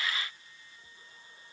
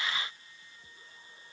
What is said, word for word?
(no speech)